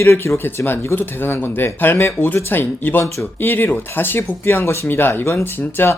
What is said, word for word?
일 위를 기록했지만 이것도 대단한 건데 발매 오 주 차인 이번 주 일 위로 다시 복귀한 것입니다. 이건 진짜